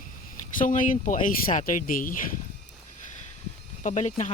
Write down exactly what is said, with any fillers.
So ngayon po ay Saturday. Pabalik na